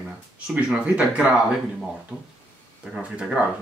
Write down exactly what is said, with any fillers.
Subisce una ferita grave, quindi è morto, perché è una ferita grave,